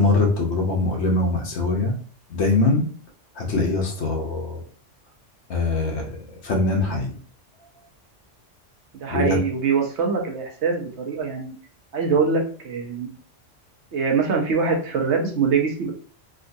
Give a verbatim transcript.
مر بتجربة مؤلمة ومأساوية دايما هتلاقيه يا اسطى آه، فنان حقيقي ده حقيقي بجد. وبيوصل لك الإحساس بطريقة يعني. عايز أقول لك آه، يعني مثلا في واحد في الراب اسمه ليجاسي،